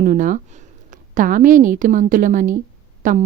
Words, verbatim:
తామే నీతిమంతులమని తమ్ము